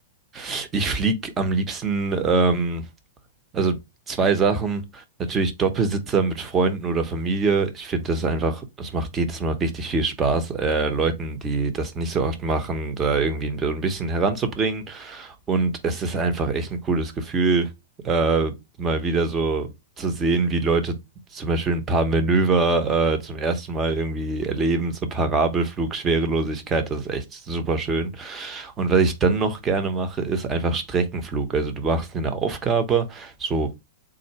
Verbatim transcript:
Ich fliege am liebsten, ähm, also zwei Sachen. Natürlich Doppelsitzer mit Freunden oder Familie. Ich finde das einfach, es macht jedes Mal richtig viel Spaß, äh, Leuten, die das nicht so oft machen, da irgendwie so ein bisschen heranzubringen. Und es ist einfach echt ein cooles Gefühl, äh, mal wieder so zu sehen, wie Leute zum Beispiel ein paar Manöver, äh, zum ersten Mal irgendwie erleben, so Parabelflug, Schwerelosigkeit, das ist echt super schön. Und was ich dann noch gerne mache, ist einfach Streckenflug. Also du machst dir eine Aufgabe, so